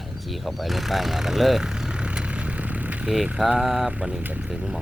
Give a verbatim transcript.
ขี่เข้าไปในป่าหญ้ากันเลยโอเคครับวันนี้ก็ถึงหมอ